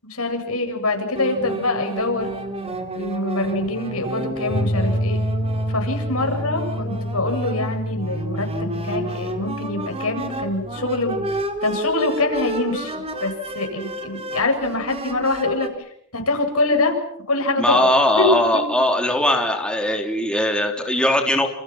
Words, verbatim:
مش عارف إيه، وبعد كده يفضل بقى يدوّر المبرمجين بيقبضوا كام ومش عارف إيه. ففي في مرّة كنت باقول له يعني ال المرتب بتاعِك ممكن يبقى كام؟ كان شغل و كان شغل وكان هيمشي، بس ال ال عارف لمّا حد مرّة واحدة يقول لك أنت هتاخد كل ده؟ وكل حاجة ما تقف. آه، آه، آه، آه، اللي هو ع ي ت يقعد ينُق.